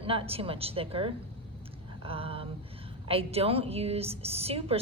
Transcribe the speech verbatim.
not too much thicker. Um, I don't use super